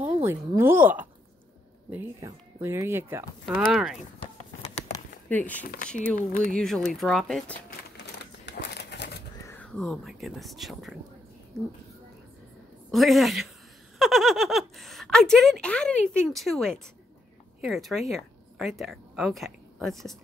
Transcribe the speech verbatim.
Holy, whoa. There you go. There you go. All right. She, she will usually drop it. Oh my goodness, children. Look at that. I didn't add anything to it. Here, it's right here. Right there. Okay. Let's just...